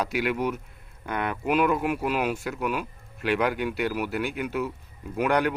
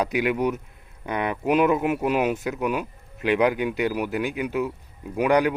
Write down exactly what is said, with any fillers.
পাতিলেবুর কোনো রকম কোনো অংশের কোনো ফ্লেভার কিন্তু এর মধ্যে নেই, কিন্তু গুঁড়া লেবু